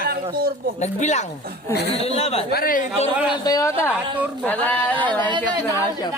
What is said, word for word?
Turbo. Nagbilang. Pare, turbo ng Toyota. Turbo.